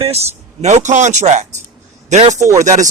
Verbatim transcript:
no contract. Therefore, that is